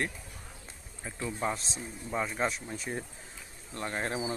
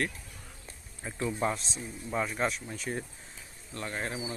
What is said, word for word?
একটু বাঁশ বাঁশ গাছ মানুষে লাগাই মনে